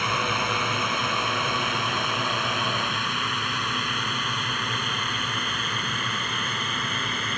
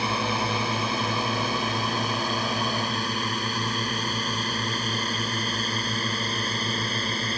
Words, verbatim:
(no speech)